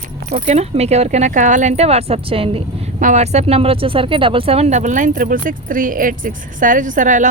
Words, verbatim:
ఓకేనా. మీకు ఎవరికైనా కావాలంటే వాట్సాప్ చేయండి. మా వాట్సాప్ నెంబర్ వచ్చేసరికి double seven double nine triple six three eight six. Sari చూసారా ఎలా